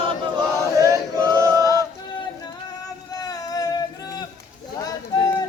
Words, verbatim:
Waheguru.